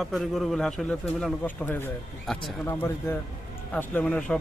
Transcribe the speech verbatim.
বাপের গরুগুলো আসলে মিলানো কষ্ট হয়ে যায় আর কি। আচ্ছা, আমার বাড়িতে আসলে মানে সব